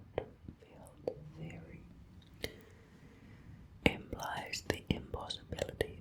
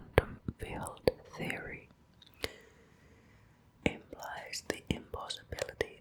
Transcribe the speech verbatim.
quantum field theory implies the impossibility